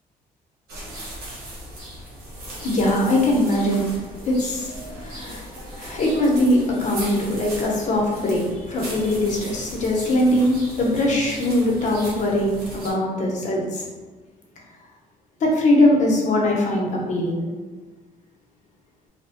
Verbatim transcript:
Yeah, I can imagine. It's it must be a calming too, like a soft break from daily stress. Just letting the brush move without worrying about the results. That freedom is what I find appealing.